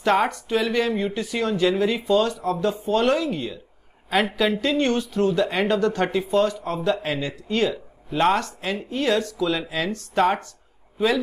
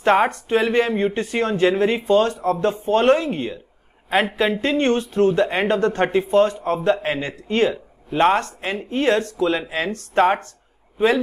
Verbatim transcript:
starts twelve A M U T C on January first of the following year and continues through the end of the thirty-first of the nth year. Last n years colon n starts twelve